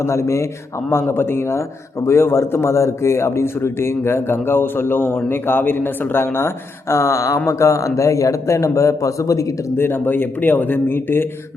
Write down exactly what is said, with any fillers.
இருந்தாலுமே அம்மா அங்கே பார்த்தீங்கன்னா ரொம்பவே வருத்தமாக தான் இருக்குது அப்படின்னு சொல்லிட்டு இங்கே கங்காவை சொல்லவும் உடனே காவேரி என்ன சொல்கிறாங்கன்னா, ஆமாக்கா அந்த இடத்த நம்ம பசுபதி கிட்ட இருந்து நம்ம எப்படியாவது மீட்டு